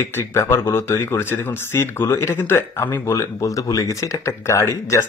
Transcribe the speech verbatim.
Electric ব্যাপারগুলো তৈরি করেছে। দেখুন সিটগুলো, এটা কিন্তু আমি বলে বলতে ভুলে গেছি, এটা একটা গাড়ি, জাস্ট